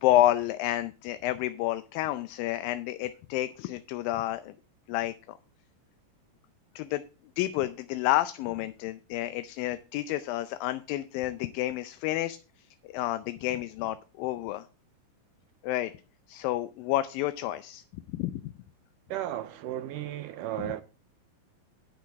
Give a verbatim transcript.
ball, and every ball counts, uh, and it takes you to the like to the deeper the, the last moment. uh, it uh, teaches us until the, the game is finished, uh, the game is not over, right? So what's your choice? Yeah, for me, uh,